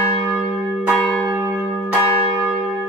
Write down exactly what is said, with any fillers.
(no speech)